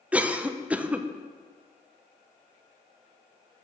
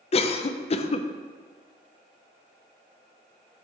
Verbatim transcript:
(no speech)